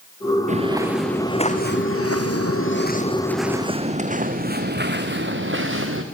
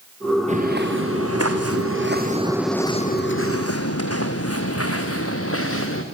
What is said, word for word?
(no speech)